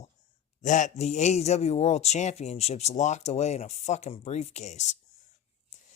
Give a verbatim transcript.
that the A E W World Championships locked away in a fucking briefcase.